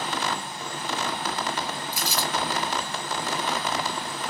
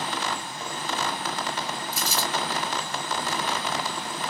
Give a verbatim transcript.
(no speech)